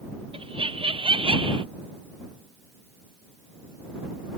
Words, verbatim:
(no speech)